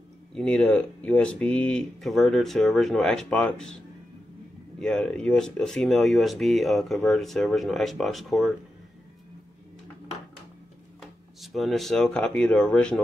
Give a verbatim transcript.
You need a U S B converter to original Xbox. Yeah, U S a female U S B uh, converter to original Xbox cord. Splinter Cell copy of the original